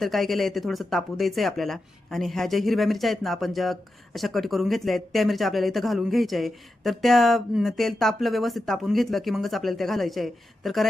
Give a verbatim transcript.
तर काय केलं आहे ते थोडंसं तापू द्यायचं आहे आपल्याला. आणि ह्या ज्या हिरव्या मिरच्या आहेत ना आपण ज्या अशा कट करून घेतल्या आहेत त्या मिरच्या आपल्याला इथं घालून घ्यायच्या आहे. तर त्या तेल तापलं व्यवस्थित तापून घेतलं की मगच आपल्याला त्या घालायच्या आहे. तर